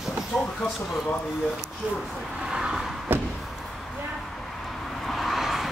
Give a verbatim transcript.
Talk to the customer about the uh, insurance thing.